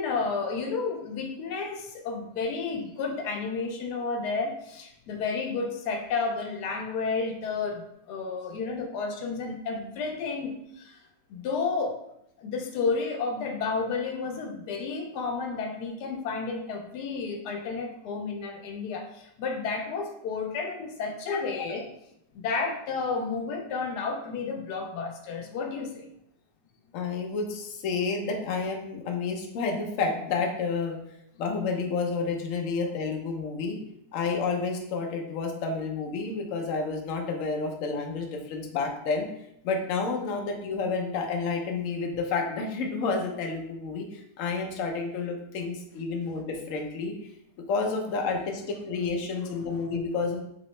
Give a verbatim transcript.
uh, you know witness a very good animation over there, the very good setup, the language, the uh, you know the costumes and everything. Though the story of that Bahubali was a very common that we can find in every alternate home in our India, but that was portrayed in such a way that the movie turned out to be the blockbusters. What do you say? I would say that I am amazed by the fact that uh, Bahubali was originally a Telugu movie. I always thought it was Tamil movie because I was not aware of the language difference back then. But now, now that you have enti- enlightened me with the fact that it was a Telugu movie, I am starting to look things even more differently because of the artistic creations in the movie, because of